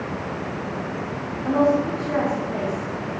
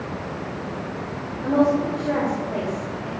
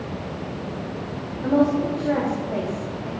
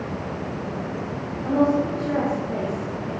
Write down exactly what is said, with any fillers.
The most picturesque place